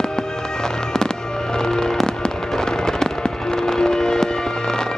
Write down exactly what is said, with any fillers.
(no speech)